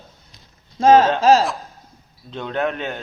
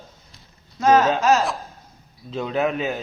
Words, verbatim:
जेवढ्या जेवढ्या